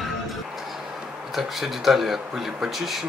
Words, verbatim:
Итак, все детали были почищены.